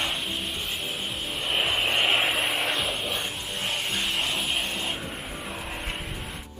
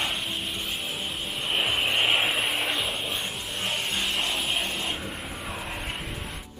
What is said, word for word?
(no speech)